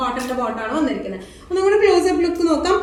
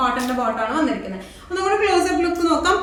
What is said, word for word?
കോട്ടന്റെ ബോട്ടമാണ് വന്നിരിക്കുന്നത്. ഒന്നുകൂടെ close up look നോക്കാം.